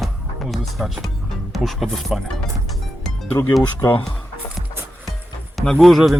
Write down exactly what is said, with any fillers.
uzyskać łóżko do spania. Drugie łóżko na górze, więc